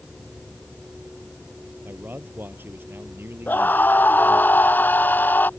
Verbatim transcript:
By Rod's watch it was now nearly noon.